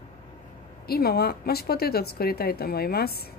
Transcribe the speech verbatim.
今はマッシュポテトを作りたいと思います。